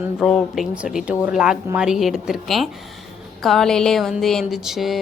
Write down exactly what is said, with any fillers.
பண்ணுறோம் அப்படின்னு சொல்லிட்டு ஒரு லாக் மாதிரி எடுத்திருக்கேன். காலையிலே வந்து எழுந்திரிச்சு